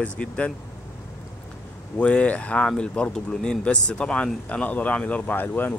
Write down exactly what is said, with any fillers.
كويس جدا. وهعمل برضو بلونين بس، طبعا انا اقدر اعمل اربع الوان